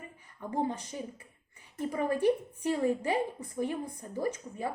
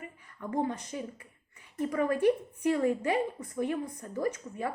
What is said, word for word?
або машинки. І проведіть цілий день у своєму садочку в